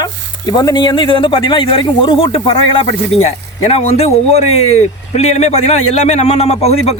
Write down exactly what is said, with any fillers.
இப்போ வந்து நீங்கள் வந்து இது வந்து பார்த்தீங்கன்னா இது வரைக்கும் ஒரு கூட்டு பறவைகளாக படிச்சிருப்பீங்க. ஏன்னா வந்து ஒவ்வொரு பிள்ளைகளுமே பார்த்தீங்கன்னா எல்லாமே நம்ம நம்ம பகுதி